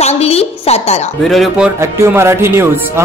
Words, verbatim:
Sangli, Satara. Bureau report active Marathi news.